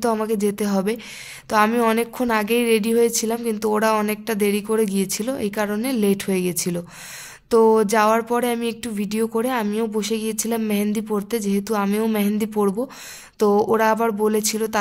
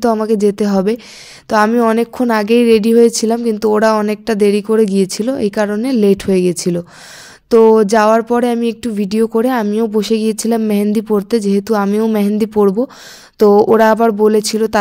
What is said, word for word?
তো আমাকে যেতে হবে। তো আমি অনেকক্ষণ আগেই রেডি হয়েছিলাম, কিন্তু ওরা অনেকটা দেরি করে গিয়েছিল, এই কারণে লেট হয়ে গেছিল। তো যাওয়ার পরে আমি একটু ভিডিও করে আমিও বসে গিয়েছিলাম মেহেন্দি পরতে, যেহেতু আমিও মেহেন্দি পরবো। তো ওরা আবার বলেছিল